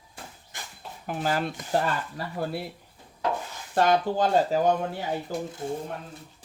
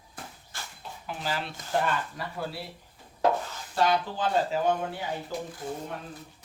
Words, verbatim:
ห้องน้ำสะอาดนะวันนี้สะอาดทุกวันแหละแต่ว่าวันนี้ไอ้ตรงโถมัน